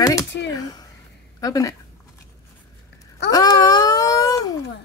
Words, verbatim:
Ready? Me too. Open it. Oh!